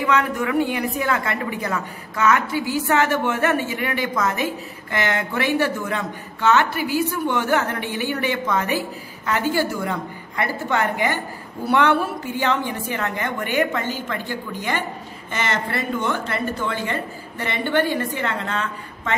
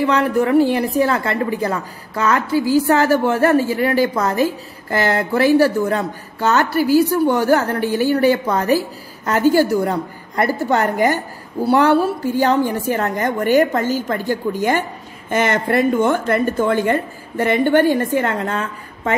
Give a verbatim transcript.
குறைவான தூரம் நீங்க என்ன செய்யலாம் கண்டுபிடிக்கலாம். காற்று வீசாத போது அந்த இலையினுடைய பாதை குறைந்த தூரம், காற்று வீசும் போது அதனுடைய இலையினுடைய பாதை அதிக தூரம். அடுத்து பாருங்க, உமாவும் பிரியாவும் என்ன செய்யறாங்க, ஒரே பள்ளியில் படிக்கக்கூடிய ஃப்ரெண்டுவோ ரெண்டு தோழிகள். இந்த ரெண்டு பேரும் என்ன செய்யறாங்கன்னா